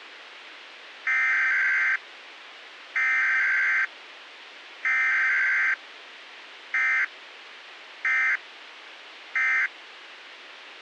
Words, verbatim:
(no speech)